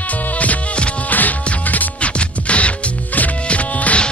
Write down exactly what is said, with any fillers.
(no speech)